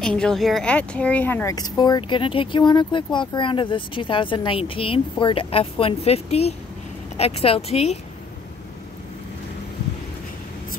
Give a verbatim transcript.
Angel here at Terry Henricks Ford. Gonna take you on a quick walk around of this two thousand nineteen Ford F one fifty X L T.